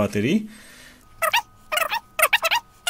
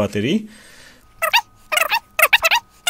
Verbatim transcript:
batterie.